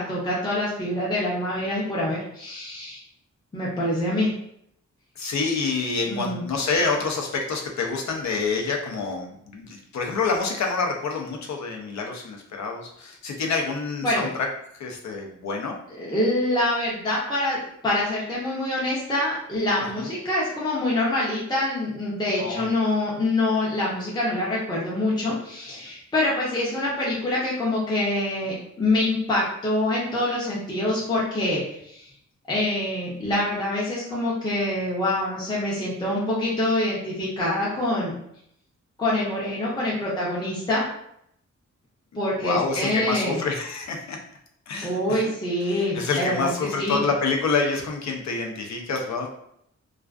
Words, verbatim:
toca todas las fibras del alma habidas y por haber, me parece a mí. Sí, y en cuanto, no sé, otros aspectos que te gustan de ella, como, por ejemplo, la música no la recuerdo mucho de Milagros Inesperados. ¿Sí tiene algún bueno, soundtrack este, bueno? La verdad, para, para serte muy, muy honesta, la uh-huh. música es como muy normalita. De hecho, oh. no, no, la música no la recuerdo mucho. Pero pues sí, es una película que como que me impactó en todos los sentidos porque... Eh, la verdad a veces como que, wow, no sé, me siento un poquito identificada con, con el moreno, con el protagonista, porque wow, es, es el que más sufre. Uy, sí. Es el que más sufre sí. toda la película y es con quien te identificas, ¿no?